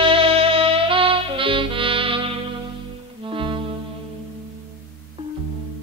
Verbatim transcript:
(no speech)